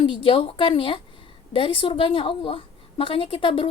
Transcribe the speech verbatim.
dijauhkan ya dari surganya Allah. Makanya kita berusaha